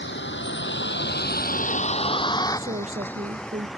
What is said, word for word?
Source of the